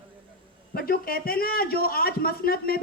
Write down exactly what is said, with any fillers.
पर जो कहते ना, जो आज मसनद में